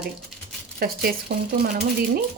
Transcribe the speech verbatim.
press చేసుకుంటూ మనము దీన్ని